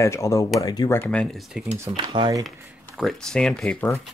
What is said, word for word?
edge, although what I do recommend is taking some high grit sandpaper